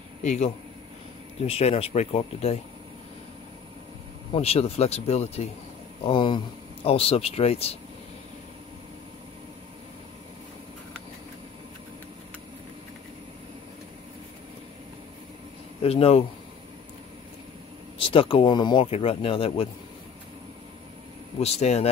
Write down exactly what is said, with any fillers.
Eagle, demonstrating our spray cork today. I want to show the flexibility on all substrates. There's no stucco on the market right now that would withstand that.